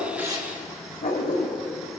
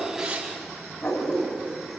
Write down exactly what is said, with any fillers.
(no speech)